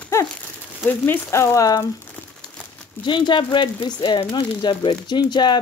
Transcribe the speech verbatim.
We've missed our um, gingerbread, bis uh, not gingerbread, ginger